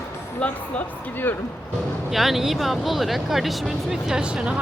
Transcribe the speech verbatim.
laps laps gidiyorum. Yani iyi bir abla olarak kardeşimin tüm ihtiyaçlarını